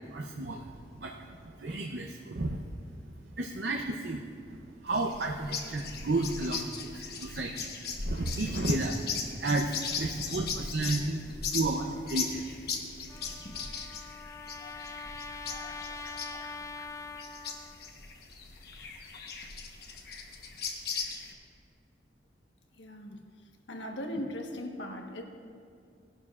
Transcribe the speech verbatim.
are small but very graceful. It's nice to see how architecture goes along with society. Each era adds its own personality to our heritage. Yeah. Another interesting part is